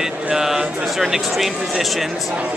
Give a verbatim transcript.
Uh, to certain extreme positions.